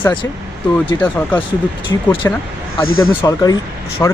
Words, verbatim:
আছে, তো যেটা সরকার শুধু কিছুই করছে না। আর যদি আপনি সরকারি সরকারি